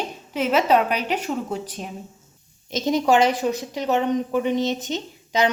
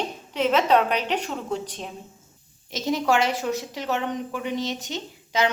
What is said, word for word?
তো এবার তরকারিটা শুরু করছি আমি। এখানে কড়াই সরষের তেল গরম করে নিয়েছি, তার